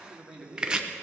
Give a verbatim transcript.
Read